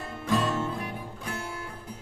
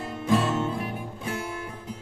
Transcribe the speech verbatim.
(no speech)